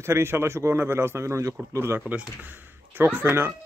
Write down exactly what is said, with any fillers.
Yeter inşallah şu korona belasından bir an önce kurtuluruz arkadaşlar. Çok fena.